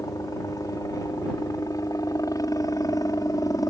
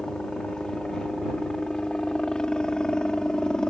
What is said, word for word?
(no speech)